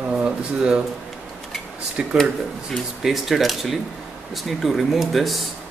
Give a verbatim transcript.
Uh, this is a stickered, this is pasted actually. Just need to remove this.